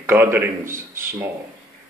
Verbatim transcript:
gatherings small.